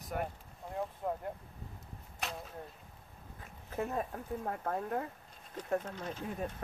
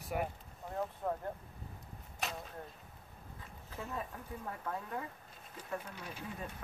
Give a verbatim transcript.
Side? On the other side, yep. Uh, Can I empty my binder? Because I might need it.